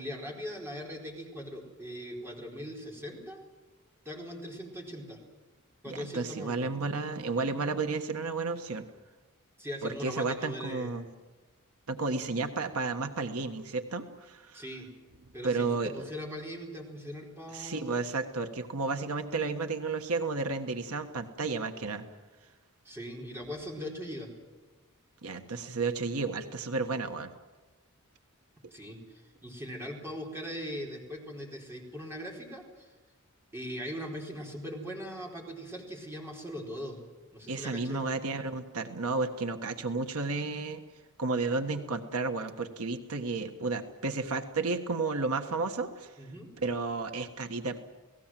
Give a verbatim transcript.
Rápida, la R T X cuatro mil sesenta está como en trescientos ochenta. Ya, entonces igual en mala, igual en mala podría ser una buena opción. Sí, porque esas weas están como, están como diseñadas pa, pa, más para el gaming, ¿cierto? Sí, pero, pero si funciona para el gaming, te va a funcionar para... Sí, pues exacto, porque es como básicamente la misma tecnología como de renderizar en pantalla más que nada. Sí, y las weas son de ocho gigas. Ya, entonces de ocho gigas igual está súper buena, weón. Sí. En general, para buscar eh, después cuando te seguís por una gráfica, eh, hay una página súper buena para cotizar que se llama Solo Todo. No sé Esa si misma weá te iba a preguntar, no, porque no cacho mucho de como de dónde encontrar, weón, porque he visto que, puta, P C Factory es como lo más famoso, uh-huh. pero es carita,